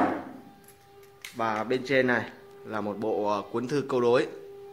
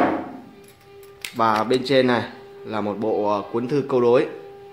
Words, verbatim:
Và bên trên này là một bộ cuốn thư câu đối.